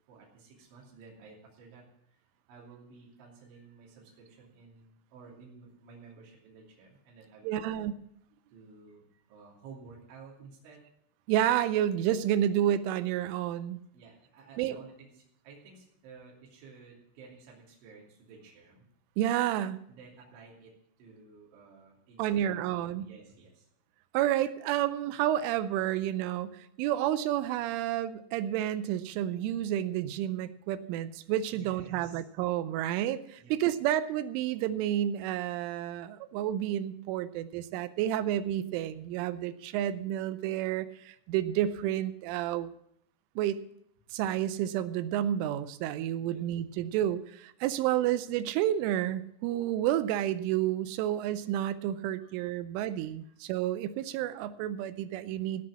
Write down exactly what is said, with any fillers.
for at least six months. Then I after that, I will be canceling my subscription in or in my membership in the gym, and then I will go Yeah. to uh, home workout instead. Yeah, you're just gonna do it on your own. Yeah, I, I, the only May thing is I think s- uh, it should getting some experience to the gym, yeah, then applying it to uh, on your Instagram. own. Yes, yes. All right. Um, however, you know, you also have advantage of using the gym equipments, which you don't have at Yes. home, right? Yep. Because that would be the main. Uh, what would be important is that they have everything. You have the treadmill there, the different uh, weight sizes of the dumbbells that you would Yep. need to do, as well as the trainer who will guide you so as not to hurt your body. So if it's your upper body that you need